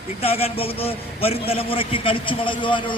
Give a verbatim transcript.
ഉണ്ടാകാൻ പോകുന്നത് വരും തലമുറയ്ക്ക് കളിച്ചു വളരുവാനുള്ള